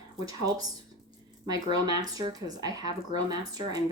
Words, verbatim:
which helps my Grill Master because I have a Grill Master. I'm